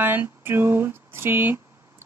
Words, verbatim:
One, two, three.